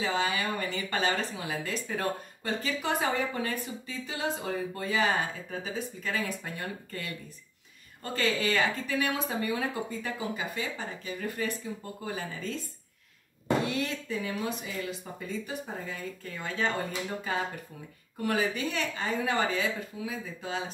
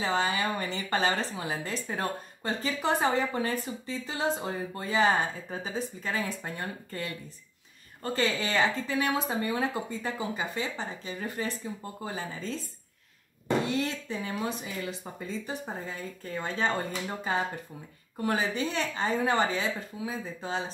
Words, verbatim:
le vayan a venir palabras en holandés, pero cualquier cosa voy a poner subtítulos o les voy a tratar de explicar en español qué él dice. Ok, eh, aquí tenemos también una copita con café para que refresque un poco la nariz. Y tenemos eh, los papelitos para que vaya oliendo cada perfume. Como les dije, hay una variedad de perfumes de todas las